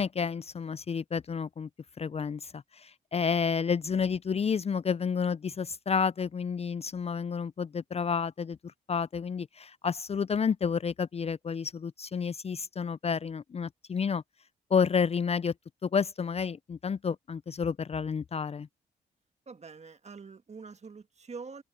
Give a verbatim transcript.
che insomma si ripetono con più frequenza. Ehm, le zone di turismo che vengono disastrate, quindi insomma vengono un po' depravate, deturpate, quindi assolutamente vorrei capire quali soluzioni esistono per in un attimino porre rimedio a tutto questo, magari intanto anche solo per rallentare. Va bene, al una soluzione